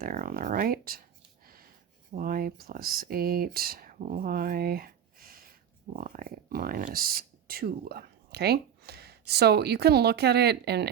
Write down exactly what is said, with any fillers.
there on the right. Y plus eight, y, y minus two. Okay, so you can look at it and